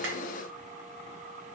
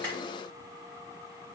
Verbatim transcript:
(no speech)